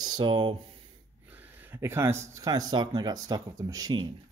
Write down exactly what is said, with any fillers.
So it kind of kind of sucked, and I got stuck with the machine.